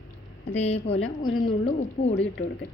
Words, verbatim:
അതേപോലെ ഒരു നുള്ളു ഉപ്പ് കൂടി ഇട്ട് കൊടുക്കട്ടെ.